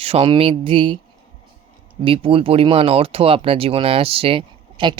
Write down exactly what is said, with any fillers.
সমৃদ্ধি, বিপুল পরিমাণ অর্থ আপনার জীবনে আসছে। এক